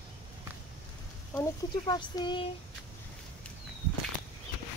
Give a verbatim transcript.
অনেক কিছু পারছি।